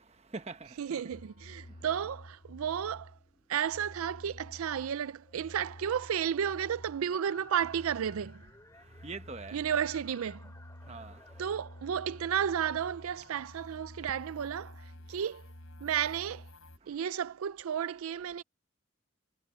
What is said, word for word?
तो वो ऐसा था कि अच्छा ये लड़का, इनफैक्ट कि वो फेल भी हो गए तो तब भी वो घर में पार्टी कर रहे थे, ये तो है, यूनिवर्सिटी में। हाँ। तो वो इतना ज़्यादा उनके पास पैसा था, उसके डैड ने बोला कि मैंने ये सब कुछ छोड़ के मैंने